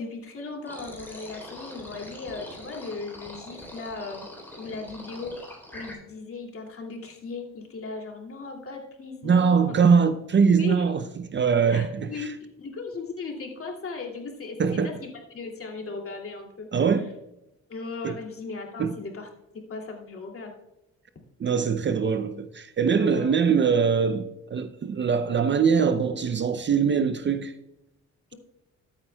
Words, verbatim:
Depuis très longtemps, hein, pour la série, on voyait, euh, tu vois, le, le gif là, euh, ou la vidéo où il disait, il était en train de crier, il était là, genre, no, God, please, No, no. God, please, Oui, no. Ouais. oui. Du coup, je me suis dit, mais c'est quoi ça? Et du coup, c'est c'est ça ce qui m'a donné aussi envie de regarder un peu. Ah ouais? Ouais, ouais, ouais, je me suis dit, mais attends, c'est de partout, c'est quoi ça? Faut que je regarde. Non, c'est très drôle, en fait. Et même, Mhm. même euh, la, la manière dont ils ont filmé le truc,